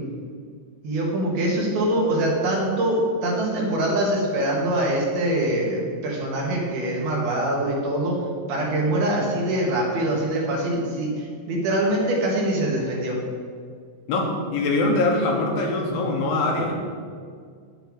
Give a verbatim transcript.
Y yo como que eso es todo, o sea, tanto, tantas temporadas esperando a este personaje que es malvado y todo, para que muera así de rápido, así de fácil, sí, literalmente casi ni se defendió. No, y debieron de darle la muerte a Jon Snow, no a Arya.